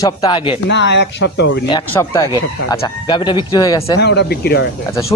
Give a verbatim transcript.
সপ্তাহ আগে না এক সপ্তাহ হবে না এক সপ্তাহ আগে আচ্ছা গাবিটা বিক্রি হয়ে গেছে হ্যাঁ ওটা বিক্রি হয়ে গেছে আচ্ছা